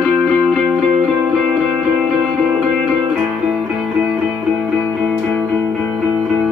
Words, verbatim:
(no speech)